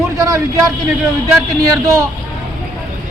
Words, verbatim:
ಮೂರು ಜನ ವಿದ್ಯಾರ್ಥಿನಿ ವಿದ್ಯಾರ್ಥಿನಿಯರದು